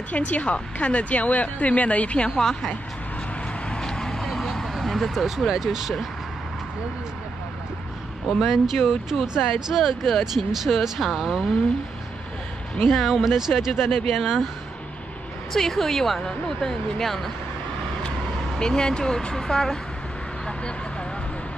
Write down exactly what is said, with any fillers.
天气好，看得见外对面的一片花海，沿着走出来就是了。我们就住在这个停车场，你看我们的车就在那边了。最后一晚了，路灯已经亮了，明天就出发了。